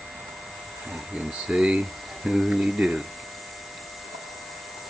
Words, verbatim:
You can see who he did.